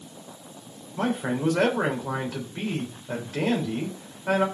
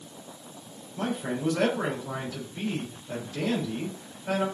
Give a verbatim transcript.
My friend was ever inclined to be a dandy, and